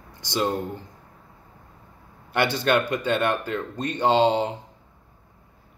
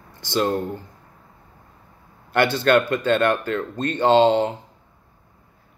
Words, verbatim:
So I just got to put that out there. We all